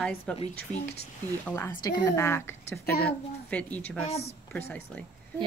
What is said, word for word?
but we tweaked the elastic in the back to fit it, fit each of us precisely.